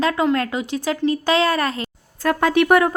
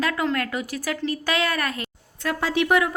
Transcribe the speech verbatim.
टोमॅटोची चटणी तयार आहे. चपाती बरोबर